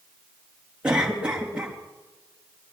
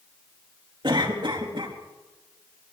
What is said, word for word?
(no speech)